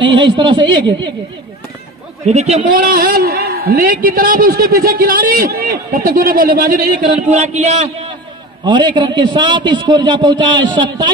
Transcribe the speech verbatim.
है इस तरह से ये गेंद, ये देखिए मोड़ा है लेग की तरफ, उसके पीछे खिलाड़ी, तब तक उन्होंने बल्लेबाजी ने एक रन पूरा किया और एक रन के साथ स्कोर जा पहुंचा है सत्ताईस।